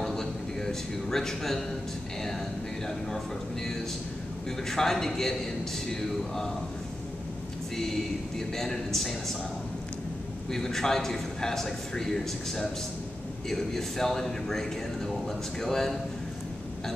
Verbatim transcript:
We're looking to go to Richmond and maybe down to Norfolk News. We've been trying to get into um, the, the abandoned insane asylum. We've been trying to for the past like three years, except it would be a felony to break in and they won't let us go in.